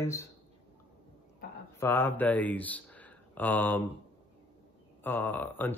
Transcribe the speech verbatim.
days? Five. Five days. Um, uh,